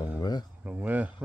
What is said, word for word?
Wrong way, wrong way.